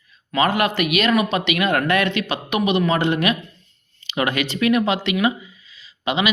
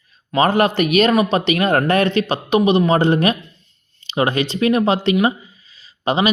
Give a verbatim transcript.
Model of the இயர்னு பார்த்தீங்கன்னா ரெண்டாயிரத்தி பத்தொம்பது மாடலுங்க. இதோட ஹெச்பின்னு பார்த்தீங்கன்னா பதினஞ்சு